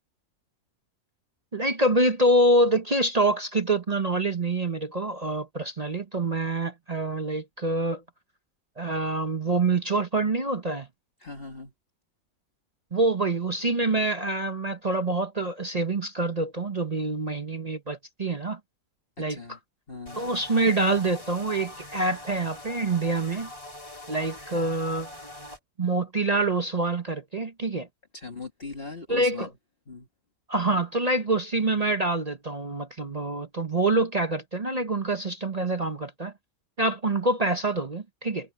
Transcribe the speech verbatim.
Like अभी तो देखिए स्टॉक्स की तो उतना नॉलेज नहीं है मेरे को पर्सनली। तो मैं लाइक वो म्यूचुअल फंड नहीं होता है, हाँ, हाँ, हाँ। वो वही उसी में मैं अ, मैं थोड़ा बहुत सेविंग्स कर देता हूँ जो भी महीने में बचती है ना। अच्छा। लाइक हाँ। तो उसमें डाल देता हूँ। एक ऐप है यहाँ पे इंडिया में, लाइक मोतीलाल ओसवाल करके, ठीक है। अच्छा, मोतीलाल लाइक ओसवाल। हुँ। हाँ, तो लाइक उसी में मैं डाल देता हूँ। मतलब अ, तो वो लोग क्या करते हैं ना, लाइक उनका सिस्टम कैसे काम करता है कि आप उनको पैसा दोगे, ठीक है।